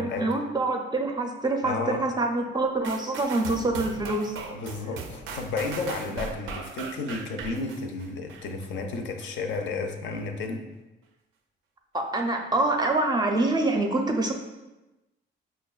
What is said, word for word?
الفلوس تقعد تلحس تلحس تلحس عشان تخلص المواصلات عشان توصل للفلوس. بالظبط. طب بعيدا عن الاكل، تفتكر كابينة التليفونات اللي كانت في الشارع اللي هي اسمها ميناتيل؟ آه، انا اه اوعى عليها، يعني كنت بشوف